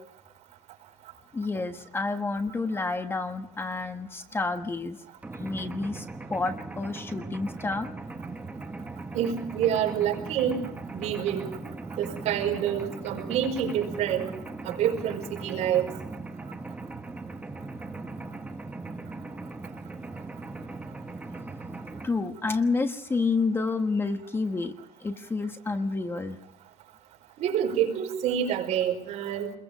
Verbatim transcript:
Yes, I want to lie down and stargaze. Maybe spot a shooting star. If we are lucky, we will. The sky looks completely different away from city lights. True, I miss seeing the Milky Way. It feels unreal. We will get to see it again, and